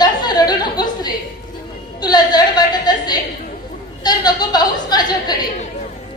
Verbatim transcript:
असं रडू नकोस रे. तुला जड वाटत असेल तर नको पाहूस माझ्याकडे.